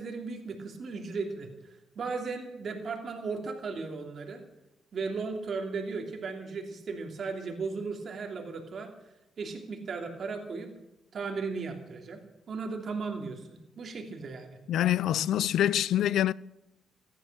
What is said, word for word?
derslerin büyük bir kısmı ücretli. Bazen departman ortak alıyor onları ve long term'de diyor ki ben ücret istemiyorum. Sadece bozulursa her laboratuvar eşit miktarda para koyup tamirini yaptıracak. Ona da tamam diyorsun. Bu şekilde yani. Yani aslında süreç içinde gene